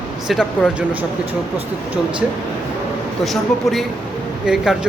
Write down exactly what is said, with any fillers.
Set up করার জন্য সব কিছু প্রস্তুত চলছে। তো সর্বোপরি এই কার্য